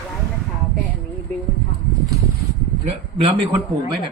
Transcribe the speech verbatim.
ย้ายมาขาวแต่อันนี้บิวมันทำแล้วแล้วมีคนปลูกไหมแบบ